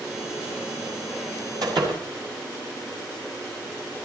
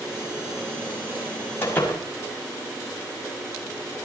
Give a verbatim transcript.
(no speech)